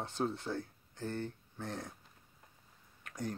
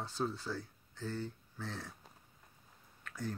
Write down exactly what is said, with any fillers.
My sister say, amen. Amen.